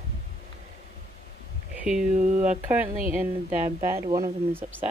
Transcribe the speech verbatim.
who are currently in their bed. One of them is upstairs.